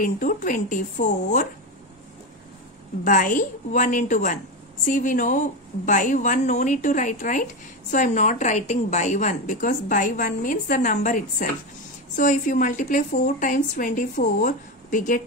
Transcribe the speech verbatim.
into twenty-four by one into one. See, we know by one no need to write, right? So I am not writing by one because by one means the number itself. So if you multiply four times twenty-four, we get